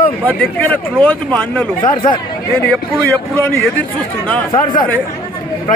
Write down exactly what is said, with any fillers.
మా దగ్గర క్లోజ్ మా అన్నలు సార్ సార్ నేను ఎప్పుడు ఎప్పుడు అని ఎదురు చూస్తున్నా సార్ సార్